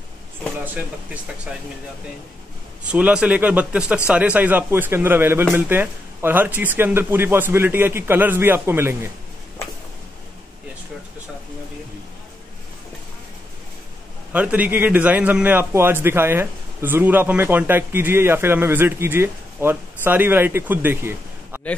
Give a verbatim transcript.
सोलह से बत्तीस तक साइज मिल जाते हैं। सोलह से लेकर बत्तीस तक सारे साइज आपको इसके अंदर अवेलेबल मिलते हैं और हर चीज के अंदर पूरी पॉसिबिलिटी है कि कलर्स भी आपको मिलेंगे। ये स्कर्ट के साथ में भी हर तरीके के डिजाइन हमने आपको आज दिखाए हैं, तो जरूर आप हमें कांटेक्ट कीजिए या फिर हमें विजिट कीजिए और सारी वैरायटी खुद देखिए।